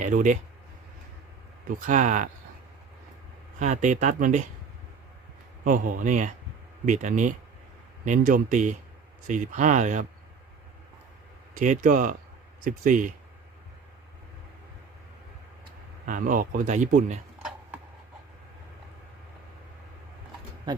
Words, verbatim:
ไหนดูดิดูค่าค่าเตตัสมันดิโอ้โหนี่ไงบิดอันนี้เน้นโจมตีสี่สิบห้าเลยครับเทสก็สิบสี่อ่านไม่ออกภาษาญี่ปุ่นเนี่ยน่า